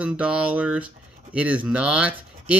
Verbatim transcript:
dollars. It is not. It